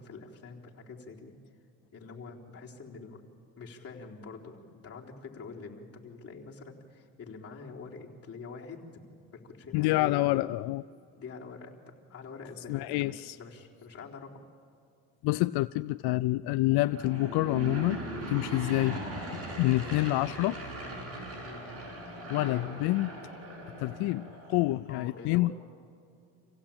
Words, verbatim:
في الافلام في الحاجات زي دي، اللي هو بحس ان ال- مش فاهم برضه. انت لو عندك فكره قول لي. انت تلاقي مثلا اللي معاه ورقه اللي هي واحد في الكوتشينه دي على دي ورقة اه. دي على ورقه. طب على ورقه ازاي؟ اسمها ده مش ده ايس. مش ده مش اعلى رقم. بص الترتيب بتاع ال- لعبة البوكر عموما تمشي ازاي؟ من اتنين لعشرة، ولد بنت، الترتيب قوة يعني اه اللي هو اتنين.